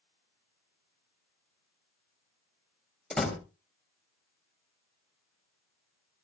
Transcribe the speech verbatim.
(no speech)